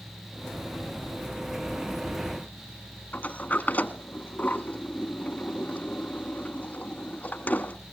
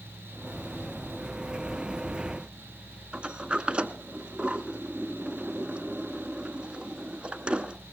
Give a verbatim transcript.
(no speech)